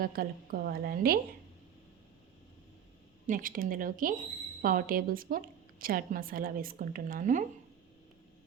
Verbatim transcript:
కలుపుకోవాలండి. నెక్స్ట్ ఇందులోకి పావు టేబుల్ స్పూన్ చాట్ మసాలా వేసుకుంటున్నాను.